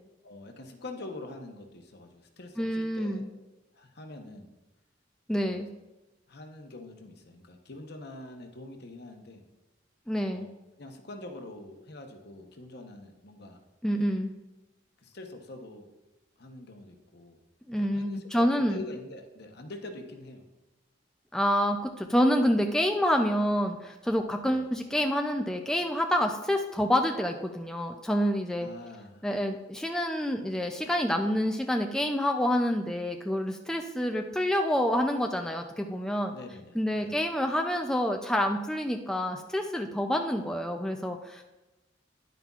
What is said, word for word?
어 약간 습관적으로 하는 것도 있어 가지고 스트레스가 풀 때 음. 하 하면은 어 네. 하는 경우도 좀 있어요. 그러니까 기분 전환에 도움이 되긴 하는데 네. 어 그냥 습관적으로 해 가지고 기분 전환을 뭔가 음음. 그 스트레스 없어도 하는 경우도 있고 그렇게 하는 게 음 습관이 될 때가 저는 있는데 네 안 될 때도 있긴 해요. 아 그쵸. 저는 근데 게임하면 저도 가끔씩 게임하는데 게임하다가 스트레스 더 받을 때가 있거든요. 저는 이제 아. 예예 쉬는 이제 시간이 남는 시간에 게임하고 하는데 그걸로 스트레스를 풀려고 하는 거잖아요, 어떻게 보면. 네네네. 근데 네. 게임을 하면서 잘 안 풀리니까 스트레스를 더 받는 거예요. 그래서